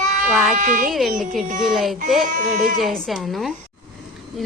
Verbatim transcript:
వాకిలి రెండు కిటికీలు అయితే రెడీ చేశాను.